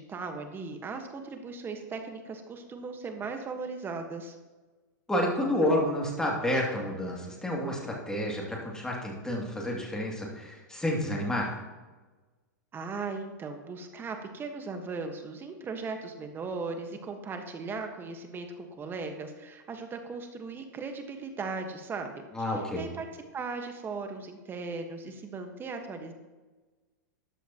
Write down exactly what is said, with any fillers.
digital ali, as contribuições técnicas costumam ser mais valorizadas. Agora, e quando o órgão não está aberto a mudanças, tem alguma estratégia para continuar tentando fazer diferença sem desanimar? Ah, então, buscar pequenos avanços em projetos menores e compartilhar conhecimento com colegas ajuda a construir credibilidade, sabe? Ah, ok. E aí participar de fóruns internos e se manter atualizado